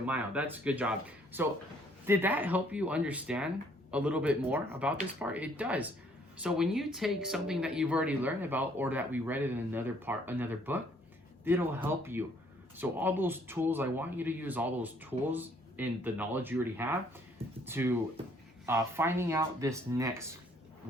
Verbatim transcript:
Mile, that's good job. So did that help you understand a little bit more about this part? It does. So when you take something that you've already learned about or that we read in another part, another book, it'll help you. So all those tools, I want you to use all those tools in the knowledge you already have to uh, finding out this next